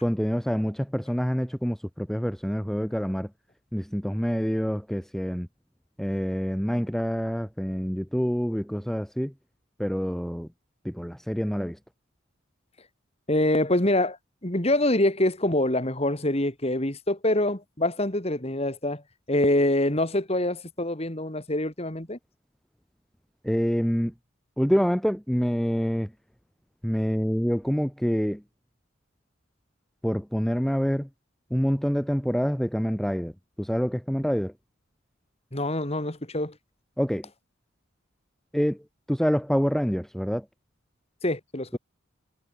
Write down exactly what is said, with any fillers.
contenido, o sea, muchas personas han hecho como sus propias versiones del juego de calamar en distintos medios, que si en, eh, en Minecraft, en YouTube y cosas así, pero tipo la serie no la he visto. Eh, pues mira, yo no diría que es como la mejor serie que he visto, pero bastante entretenida está. Eh, no sé, ¿tú hayas estado viendo una serie últimamente? Em, Últimamente me, me dio como que por ponerme a ver un montón de temporadas de Kamen Rider. ¿Tú sabes lo que es Kamen Rider? No, no, no, no he escuchado. Ok, eh, tú sabes los Power Rangers, ¿verdad? Sí, se los escucho.